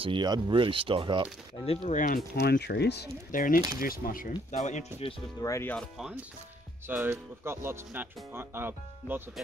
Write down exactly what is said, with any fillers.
So yeah, I'd really stock up. They live around pine trees. They're an introduced mushroom. They were introduced with the radiata pines. So we've got lots of natural, uh, lots of